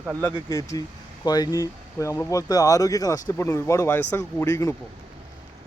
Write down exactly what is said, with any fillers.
കല്ലൊക്കെ കയറ്റി കുഴങ്ങി ഇപ്പോൾ നമ്മളെ പോലത്തെ ആരോഗ്യമൊക്കെ നഷ്ടപ്പെടുന്നു. ഒരുപാട് വയസ്സൊക്കെ കൂടിയിരിക്കണം ഇപ്പോൾ.